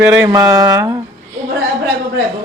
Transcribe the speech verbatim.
Pero ma. Bravo, bravo, bravo.